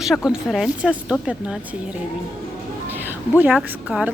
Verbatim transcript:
Конференція сто п'ятнадцять гривень. Буряк з кар